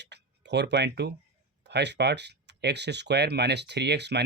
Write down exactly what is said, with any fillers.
four point two first parts x square minus three x minus